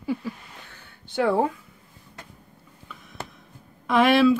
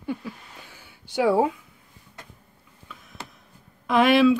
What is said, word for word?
So, I am